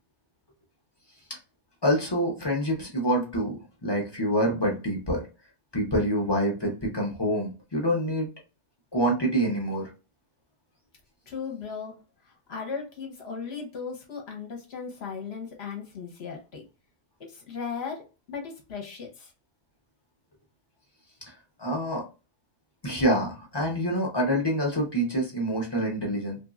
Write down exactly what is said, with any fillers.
Also, friendships evolve too, like fewer but deeper. People you vibe with become home. You don't need quantity anymore. True, bro. Adult keeps only those who understand silence and sincerity. It's rare, but it's precious. Uh, yeah, and you know, adulting also teaches emotional intelligence.